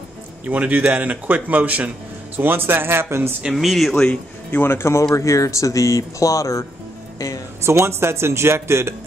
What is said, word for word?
You want to do that in a quick motion. So once that happens, immediately you want to come over here to the plotter. And so once that's injected,